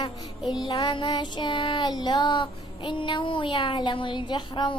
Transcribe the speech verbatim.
إلا ما شاء الله إنه يعلم الجهر